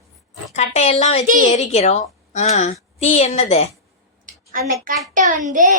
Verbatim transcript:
கட்டையெல்லாம் வச்சு எரிக்கிறோம். ஆ, தீ என்னது? அந்த கட்டை வந்து